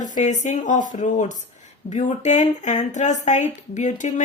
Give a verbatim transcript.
surfacing of roads. Butane, anthracite, bitumen